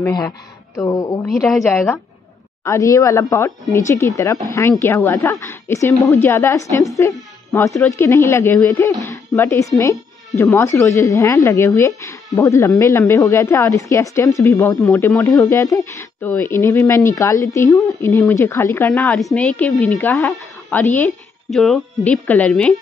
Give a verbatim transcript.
में है तो वो भी रह जाएगा। और ये वाला पॉट नीचे की तरफ हैंग किया हुआ था, इसमें बहुत ज़्यादा स्टेम्स मॉस रोज के नहीं लगे हुए थे, बट इसमें जो मॉस रोजेज हैं लगे हुए बहुत लंबे लंबे हो गए थे और इसके स्टेम्स भी बहुत मोटे मोटे हो गए थे। तो इन्हें भी मैं निकाल लेती हूँ, इन्हें मुझे खाली करना। और इसमें एक विनिका है और ये जो डीप कलर में